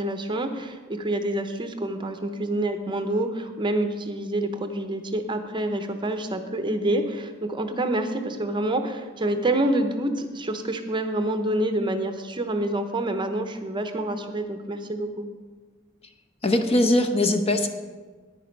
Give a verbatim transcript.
et qu'il y a des astuces comme par exemple cuisiner avec moins d'eau ou même utiliser les produits laitiers après réchauffage, ça peut aider. Donc en tout cas merci parce que vraiment j'avais tellement de doutes sur ce que je pouvais vraiment donner de manière sûre à mes enfants, mais maintenant je suis vachement rassurée, donc merci beaucoup. Avec plaisir, n'hésite pas.